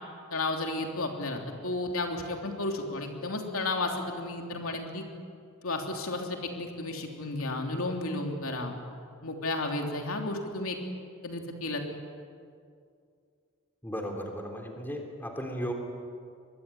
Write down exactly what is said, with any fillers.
तणाव जर येतो आपल्याला, तर तो त्या गोष्टी आपण करू शकतो आणि एकदमच तणाव असेल, तर तुम्ही तर म्हणेन की श्वासोच्छवासाच्या टेक्निक तुम्ही शिकून घ्या, अनुलोम-विलोम करा, मोकळ्या हवेत जा. ह्या गोष्टी तुम्ही एकंदरीत जर केल्यात बरोबर, बरोबर. म्हणजे म्हणजे आपण योग